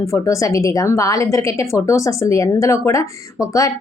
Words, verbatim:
Photos అవి దిగాం. వాళ్ళిద్దరికైతే photos అసలు ఎందులో కూడా ఒక